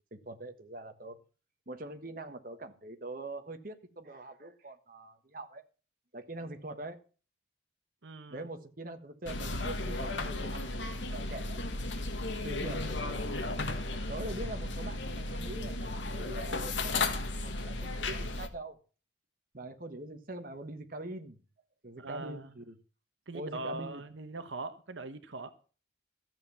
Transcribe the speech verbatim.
dịch thuật đấy, thực ra là tớ một trong những kỹ năng mà tớ cảm thấy tớ hơi tiếc khi không được học lúc còn uh, đi học ấy là kỹ năng dịch thuật đấy. Ừ. Đấy một kỹ năng tớ chưa đó là biết là một số bạn khác đâu, bạn ấy không chỉ biết dịch xe, bạn còn đi dịch cabin, dịch cabin à, thì cái gì đó thì nó khó, cái đó dịch khó.